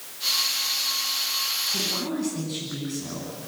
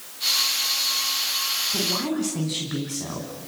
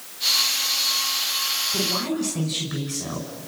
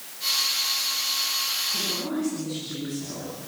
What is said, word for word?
But why these things should be so